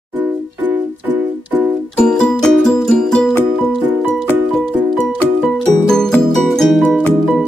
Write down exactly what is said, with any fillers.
(no speech)